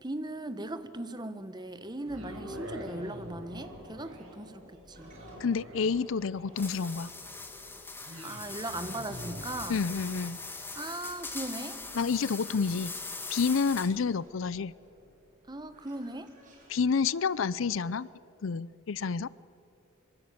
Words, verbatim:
B는 내가 고통스러운 건데 A는 만약에 심지어 내가 연락을 많이 해? 걔가 고통스럽겠지. 근데 A도 내가 고통스러운 거야. 아, 연락 안 받아주니까? 응, 응, 응. 아, 그러네. 난 이게 더 고통이지. B는 안중에도 없고 사실. 아, 그러네. B는 신경도 안 쓰이지 않아? 그 일상에서?